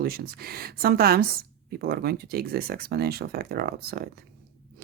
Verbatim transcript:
solutions. Sometimes people are going to take this exponential factor outside.